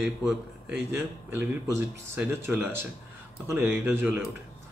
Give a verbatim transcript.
এই এই যে এলইডির পজিটিভ সাইডে চলে আসে, তখন এলইডিটা জ্বলে ওঠে।